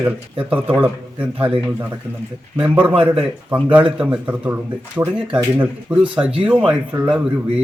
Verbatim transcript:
എത്രത്തോളം ഗ്രന്ഥാലയങ്ങൾ നടക്കുന്നുണ്ട്, മെമ്പർമാരുടെ പങ്കാളിത്തം എത്രത്തോളം ഉണ്ട് തുടങ്ങിയ കാര്യങ്ങൾ ഒരു സജീവമായിട്ടുള്ള ഒരു